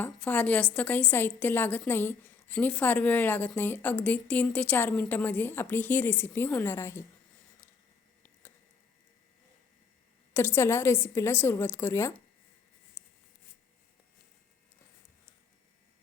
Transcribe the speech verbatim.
फार जास्त काही साहित्य लागत नाही आणि फार वेळ लागत नाही. अगदी तीन ते चार मिनटामध्ये आपली ही रेसिपी होणार आहे. तर चला रेसिपीला सुरुवात करूया.